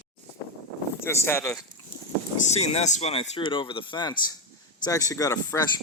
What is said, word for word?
Just had a seen this when I threw it over the fence. It's actually got a fresh